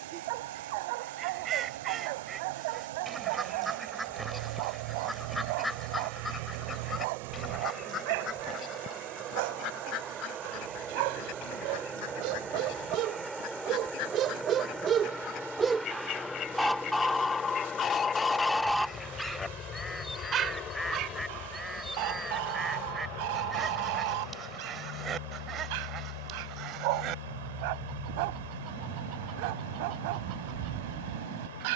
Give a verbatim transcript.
(no speech)